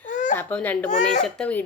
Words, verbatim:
അപ്പം രണ്ട് മൂന്ന് ദിവസത്തെ വീഡിയോ